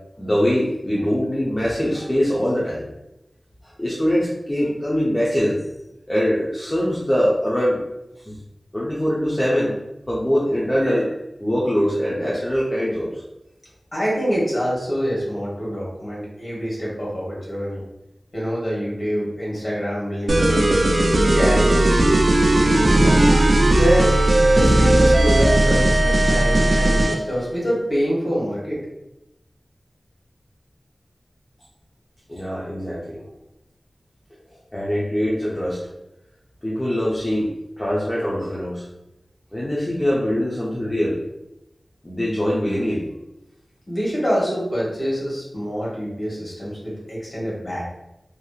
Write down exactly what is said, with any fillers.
the way we moved in massive space all the time. Students came come in batches and serves the run twenty-four into seven for both internal workloads and external kind jobs. I think it's also a smart to document every step of our journey. You know, the YouTube, Instagram, LinkedIn, where students product and stuff without paying for market. Yeah, exactly. And it creates a trust. People love seeing transparent entrepreneurs. When they see we are building something real, they join willingly. We should also purchase a smart U P S systems with extended back.